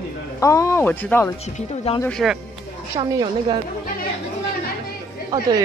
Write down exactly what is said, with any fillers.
哦，我知道了，起皮豆浆就是上面有那个，哦对。